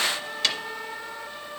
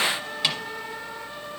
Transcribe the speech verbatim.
(no speech)